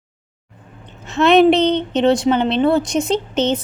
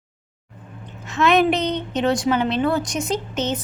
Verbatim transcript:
hi అండి, ఈరోజు మన మెనూ వచ్చేసి టేస్ట్